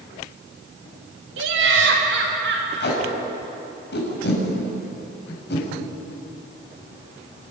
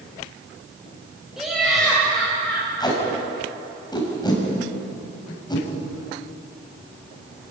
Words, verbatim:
(no speech)